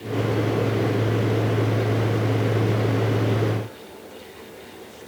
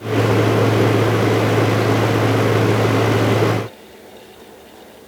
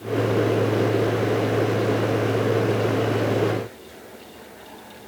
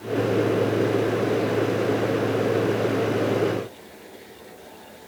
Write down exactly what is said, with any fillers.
(no speech)